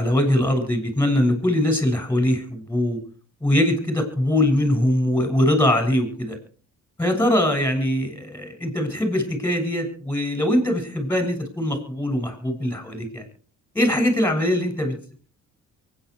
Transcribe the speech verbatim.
على وجه الأرض بيتمنى إن كل الناس اللي حواليه يحبوه، ويجد كده قبول منهم و ورضا عليه وكده. فيا ترى يعني آآ أنت بتحب الحكاية ديّة؟ ولو أنت بتحبها إن أنت تكون مقبول ومحبوب من اللي حواليك يعني، إيه الحاجات العملية اللي أنت بت